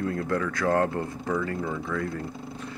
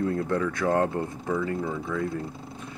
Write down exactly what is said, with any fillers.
doing a better job of burning or engraving.